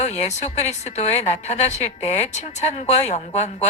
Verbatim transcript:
예수 그리스도에 나타나실 때의 칭찬과 영광과